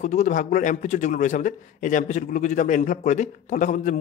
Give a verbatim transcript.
ক্ষুদ্র ক্ষুদ্র ভাগগুলোর অ্যাম্পলিটিউড যেগুলো রয়েছে আমাদের এই যে অ্যাম্পলিটিউডগুলোকে যদি আমরা এনভেলপ করে দিই তাহলে দেখো আমাদের